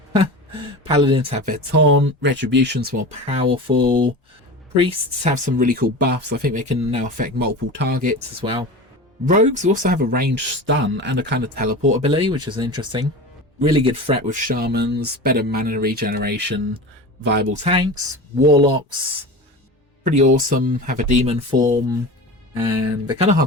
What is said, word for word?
Paladins have their taunt, retribution's more powerful. Priests have some really cool buffs. I think they can now affect multiple targets as well. Rogues also have a ranged stun and a kind of teleport ability, which is interesting. Really good threat with shamans, better mana regeneration, viable tanks. Warlocks, pretty awesome, have a demon form, and they're kind of hard